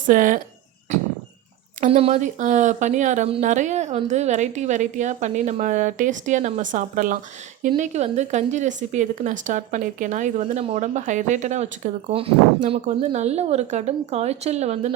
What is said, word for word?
அந்த மாதிரி பணியாரம் நிறைய வந்து வெரைட்டி வெரைட்டியாக பண்ணி நம்ம டேஸ்டியாக நம்ம சாப்பிடலாம். இன்றைக்கி வந்து கஞ்சி ரெசிபி எதுக்கு நான் ஸ்டார்ட் பண்ணியிருக்கேன்னா, இது வந்து நம்ம உடம்பை ஹைட்ரேட்டடாக வச்சுக்கிறதுக்கும் நமக்கு வந்து நல்ல ஒரு கடும் காய்ச்சலில் வந்து